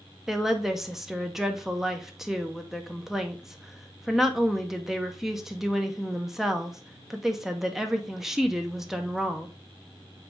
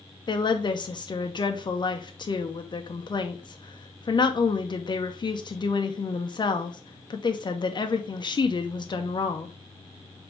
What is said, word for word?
They led their sister a dreadful life, too, with their complaints; for not only did they refuse to do anything themselves, but they said that everything she did was done wrong.